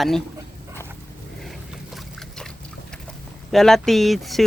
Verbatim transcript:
อันนี้เวลาตีซื้อ